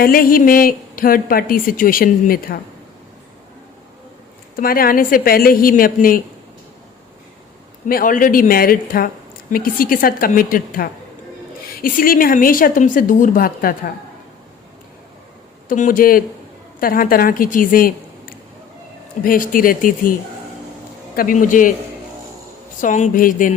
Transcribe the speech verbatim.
पहले ही मैं third party situation में था। तुम्हारे आने से पहले ही मैं अपने मैं ऑलरेडी मैरिड था, मैं किसी के साथ कमिटेड था, इसलिए मैं हमेशा तुमसे दूर भागता था। तुम मुझे तरह तरह की चीज़ें भेजती रहती थी, कभी मुझे सॉन्ग भेज देना,